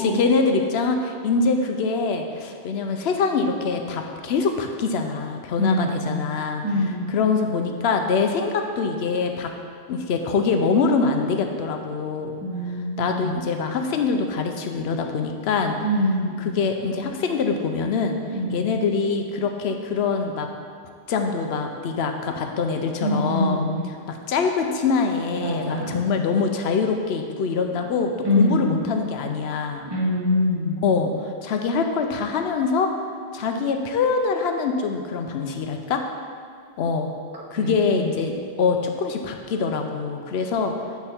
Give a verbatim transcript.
걔네들 입장은 이제 그게 왜냐면 세상이 이렇게 다 계속 바뀌잖아. 변화가 음. 되잖아. 음. 그러면서 보니까 내 생각도 이게 바, 이게 거기에 머무르면 안 되겠더라고. 음. 나도 이제 막 학생들도 가르치고 이러다 보니까 음. 그게 이제 학생들을 보면은 얘네들이 그렇게 그런 막 복장도 막 네가 아까 봤던 애들처럼 음. 막 짧은 치마에 막 정말 너무 자유롭게 입고 이런다고 또 음. 공부를 못하는 게 아니야. 음. 어, 자기 할 걸 다 하면서 자기의 표현을 하는 좀 그런 방식이랄까? 어, 그게 이제 어 조금씩 바뀌더라고. 그래서